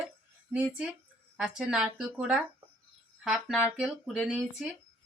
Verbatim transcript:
নিয়েছি। আচ্ছা নারকেল কোড়া, হাফ নারকেল কুড়ে নিয়েছি।